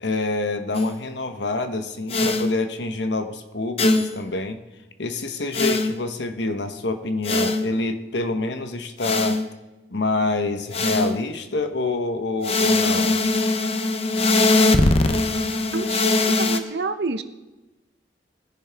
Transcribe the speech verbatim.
é, dar uma renovada assim para poder atingir novos públicos também. Esse C G I que você viu, na sua opinião, ele pelo menos está mais realista ou, ou não? Realista.